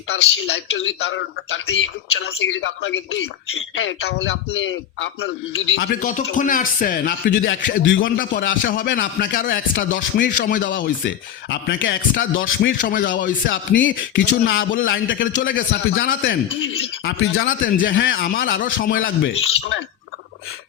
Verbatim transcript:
তার সেই লাইভটা যদি তার তার ইউটিউব চ্যানেল থেকে যদি আপনাকে দেই, হ্যাঁ, তাহলে আপনি আপনার যদি আপনি কতক্ষণে আসছেন, আপনি যদি দুই ঘন্টা পরে আসা হবেন, আপনাকে আরো এক্সট্রা দশ মিনিট সময় দেওয়া হয়েছে, আপনাকে এক্সট্রা দশ মিনিট সময় দেওয়া হয়েছে। আপনি কিছু না বলে লাইনটা কেটে চলে গেছেন। আপনি জানাতেন আপনি জানাতেন যে হ্যাঁ আমার আরো সময় লাগবে।